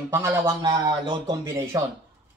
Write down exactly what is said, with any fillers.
Yung pangalawang uh, load combination.